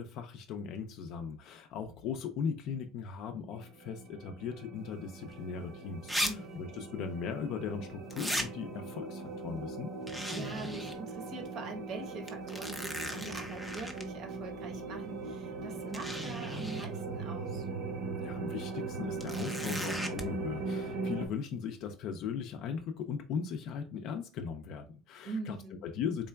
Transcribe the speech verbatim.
Fachrichtungen eng zusammen. Auch große Unikliniken haben oft fest etablierte interdisziplinäre Teams. Möchtest du denn mehr über deren Struktur und die Erfolgsfaktoren wissen? Ja, mich interessiert vor allem, welche Faktoren die Arbeit wirklich erfolgreich machen. Was macht da am meisten aus? Ja, am wichtigsten ist der Austausch auf Augenhöhe. Viele wünschen sich, dass persönliche Eindrücke und Unsicherheiten ernst genommen werden. Gab es denn Mhm. bei dir Situationen,